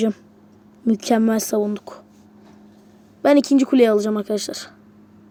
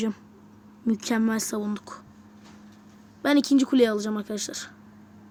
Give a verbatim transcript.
Mükemmel savunduk. Ben ikinci kuleyi alacağım arkadaşlar.